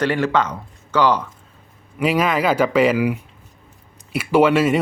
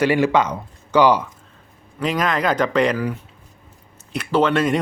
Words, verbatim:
จะเล่นหรือเปล่าก็ง่ายๆก็อาจจะเป็นอีกตัวหนึ่งที่